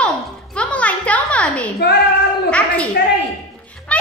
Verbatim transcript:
Bom, vamos lá então, mami? Bora lá, Lulu. Aqui. Mas peraí.